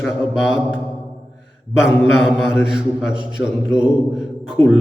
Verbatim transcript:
শাহবাগ, বাংলা আমার সুভাষচন্দ্র, খুলনা।